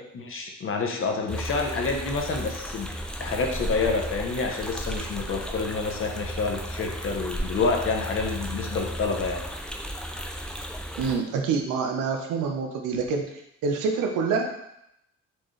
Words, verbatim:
مش معلش لقطة بنشتغل الحاجات دي مثلًا بس حاجات صغيرة فاهمني، عشان لسه مش متوفرة لنا مثلًا إحنا نشتغل في شركة دلوقتي يعني حاليًا بالنسبة للطلبة يعني. إمم، أكيد ما مفهومة النقطة دي، لكن الفكرة كلّها